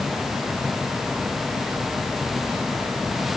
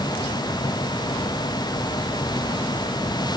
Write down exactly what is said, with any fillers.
(no speech)